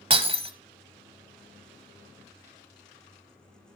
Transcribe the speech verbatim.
(no speech)